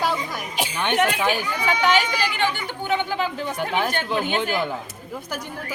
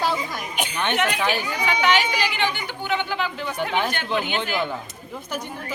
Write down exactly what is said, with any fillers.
नहीं सत्ताईस सत्ताईस लेके रहो दिन तो पूरा मतलब आप व्यवस्था हो वाला व्यवस्था